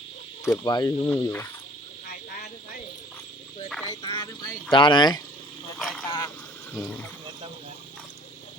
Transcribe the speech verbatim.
เก็บไว้ไม่อยู่ตาด้วยไปเปิดใจตาด้วยไปตาไหนเปิดใจตาเหมือนเหมือน